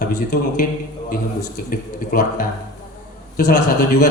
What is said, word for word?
habis itu mungkin dihembus, di, dikeluarkan. Itu salah satu juga